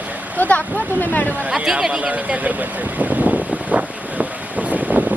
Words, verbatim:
तो दाखवा तुम्ही मॅडम. ठीक आहे ठीक आहे मी